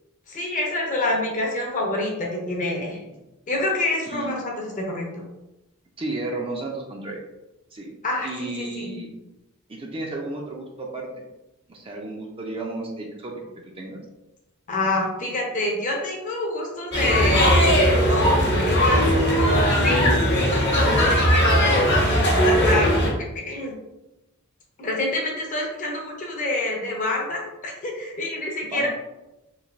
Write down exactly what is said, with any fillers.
Sí, esa es la mi canción favorita que tiene. Yo creo que es Romeo Y Santos, ¿estoy correcto? sí, es Romeo Santos con Drake. Sí. Ah, sí, sí, sí. Y, ¿y tú tienes algún otro gusto aparte? O sea, algún gusto, digamos, exótico que tú tengas. Ah, fíjate, yo tengo gustos de, de rock, sí. Am, recientemente estoy escuchando mucho de, de banda y ni siquiera, Oh.